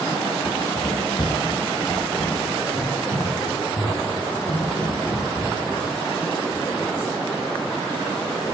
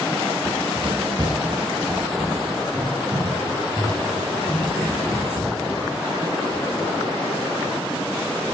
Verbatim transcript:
(no speech)